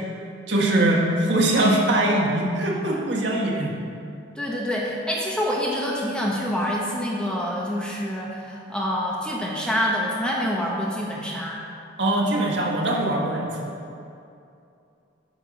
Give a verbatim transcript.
就是互相猜疑，互相引。对对对，哎，其实我一直都挺想去玩一次那个，就是呃剧本杀的，我从来没有玩过剧本杀。哦，剧本杀我倒是玩过两次。